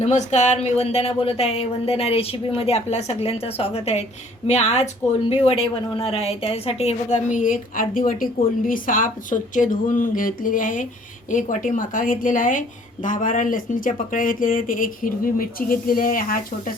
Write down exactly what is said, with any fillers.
नमस्कार, मी वंदना बोलत आहे. वंदना रेसिपीमध्ये आपल्या सगळ्यांचं स्वागत आहे. मी आज कोलंबी वडे बनवणार आहे. त्यासाठी हे बघा, मी एक अर्धी वाटी कोलंबी साफ स्वच्छ धुवून घेतलेली आहे. एक वाटी मका घेतलेला आहे. दहा बारा लसणीच्या पकड्या घेतलेल्या आहेत. एक हिरवी मिरची घेतलेली आहे. हा छोटा